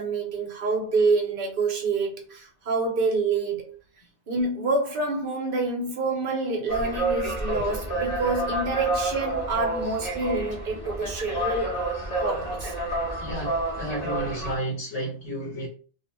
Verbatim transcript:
meeting, how they negotiate, how they lead. In work from home, the informal le- learning is lost because interaction are mostly limited to the scheduled talks. Yeah, that one sides like you with